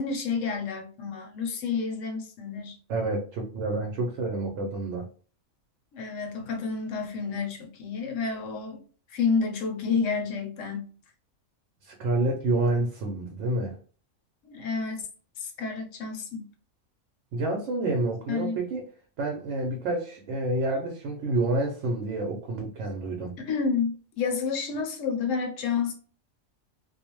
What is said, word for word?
Bir şey geldi aklıma. Lucy'yi izlemişsindir. Evet, çok güzel. Ben çok severim o kadını da. Evet, o kadının da filmleri çok iyi ve o film de çok iyi gerçekten. Scarlett Johansson değil mi? Evet, Scarlett Johansson. Johnson diye mi okunuyor? Yani Peki ben e, birkaç e, yerde şimdi Johansson diye okunurken duydum. yazılışı nasıldı? Ben hep Johansson